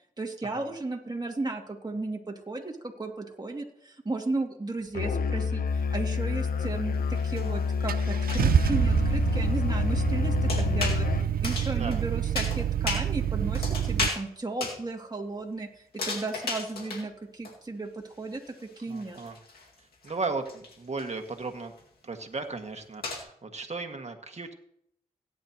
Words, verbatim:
То есть я Ага. уже, например, знаю, какой мне не подходит, какой подходит. Можно у друзей спросить. А еще есть, эм, такие вот, как открытки, не открытки, я не знаю, но стилисты так делают. Еще они Да. берут всякие ткани и подносят тебе там теплые, холодные, и тогда сразу видно, какие к тебе подходят, а какие нет. Ага. Давай вот более подробно про тебя, конечно. Вот что именно, какие у